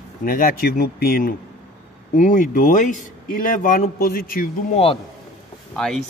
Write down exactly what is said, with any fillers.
negativo no pino um e dois e levar no positivo do módulo. Aí